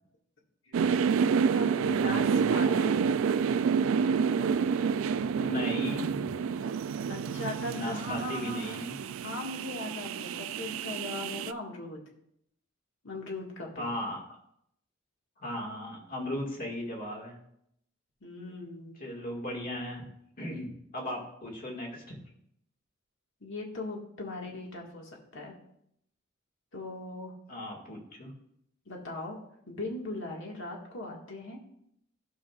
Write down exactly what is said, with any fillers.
नहीं, नाशपाती भी नहीं। हाँ मुझे याद आ गया, तो इसका जवाब होगा अमरूद। अमरूद का पेड़। हाँ हाँ हाँ, अमरूद सही जवाब है। हम्म। चलो बढ़िया है। अब आप पूछो नेक्स्ट। ये तो तुम्हारे लिए टफ हो सकता है, तो हाँ पूछो। बताओ। बिन बुलाए रात को आते हैं,